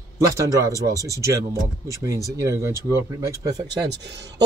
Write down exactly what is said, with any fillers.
left-hand drive as well, so it's a German one, which means that, you know, going to Europe and it makes perfect sense.